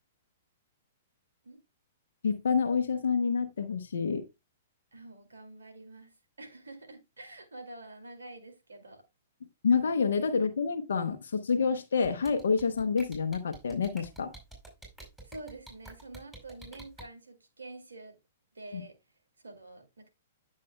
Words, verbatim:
立派なお医者さんになってほしい。あ、もう頑張ります。まだまだ長いですけど。長いよね。だってろくねんかん卒業して、はい、お医者さんですじゃなかったよね、確か。そうですね。その後にねんかん初期研修って、その、なんか